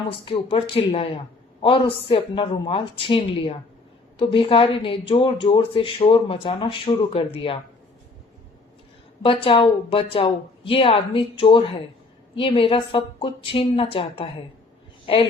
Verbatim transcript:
उसके ऊपर चिल्लाया और उससे अपना रुमाल छीन लिया तो भिखारी ने जोर जोर से शोर मचाना शुरू कर दिया। बचाओ बचाओ, ये आदमी चोर है, ये मेरा सब कुछ छीनना चाहता है।